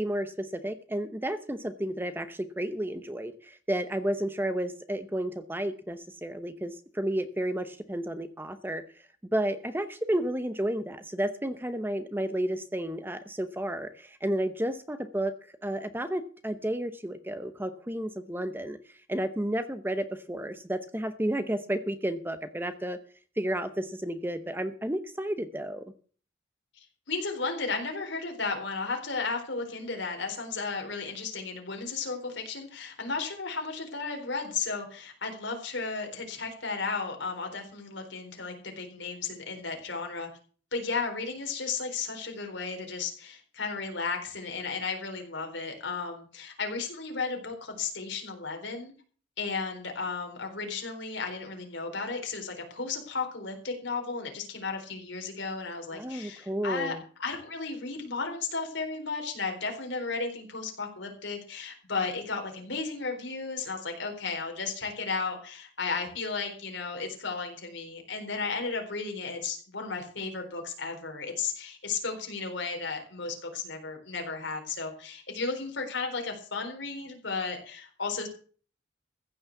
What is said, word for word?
be more specific. And that's been something that I've actually greatly enjoyed, that I wasn't sure I was uh, going to like necessarily, because for me, it very much depends on the author. But I've actually been really enjoying that. So that's been kind of my my latest thing uh, so far. And then I just bought a book uh, about a, a day or two ago called Queens of London. And I've never read it before. So that's going to have to be, I guess, my weekend book. I'm going to have to figure out if this is any good. But I'm I'm excited though. Queens of London, I've never heard of that one. I'll have to I have to look into that. That sounds uh, really interesting. And women's historical fiction, I'm not sure how much of that I've read, so I'd love to to check that out. Um, I'll definitely look into like the big names in in that genre. But yeah, reading is just like such a good way to just kind of relax, and and, and I really love it. Um, I recently read a book called Station Eleven. And um, originally, I didn't really know about it because it was like a post-apocalyptic novel, and it just came out a few years ago. And I was like, Oh, I cool. I don't really read modern stuff very much, and I've definitely never read anything post-apocalyptic, but it got like amazing reviews, and I was like, okay, I'll just check it out. I, I feel like, you know, it's calling to me. And then I ended up reading it. It's one of my favorite books ever. It's it spoke to me in a way that most books never never have. So if you're looking for kind of like a fun read, but also